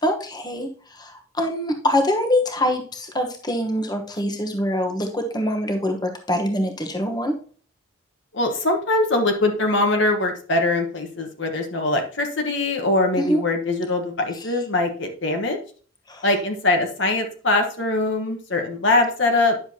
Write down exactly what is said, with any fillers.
Okay. Um, are there any types of things or places where a liquid thermometer would work better than a digital one? Well, sometimes a liquid thermometer works better in places where there's no electricity or maybe Mm-hmm. where digital devices might get damaged, like inside a science classroom, certain lab setup,